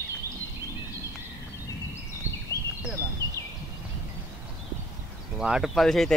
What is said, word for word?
water falls అయితే